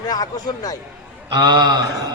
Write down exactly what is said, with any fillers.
আকর্ষণ নাই।